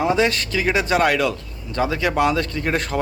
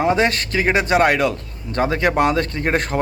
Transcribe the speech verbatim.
বাংলাদেশ ক্রিকেটের যারা আইডল, যাদেরকে বাংলাদেশ ক্রিকেটের সবাই